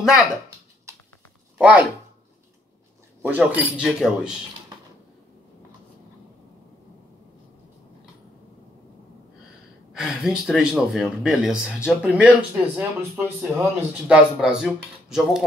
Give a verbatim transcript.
Nada. Olha. Hoje é o que? Que dia que é hoje? vinte e três de novembro. Beleza. Dia primeiro de dezembro, estou encerrando as atividades do Brasil. Já vou